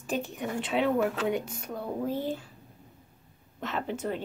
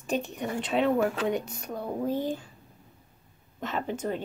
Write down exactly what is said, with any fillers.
sticky because I'm trying to work with it slowly. What happens when